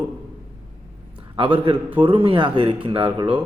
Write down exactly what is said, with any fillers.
அவர்கள் பொறுமையாக இருக்கின்றார்களோ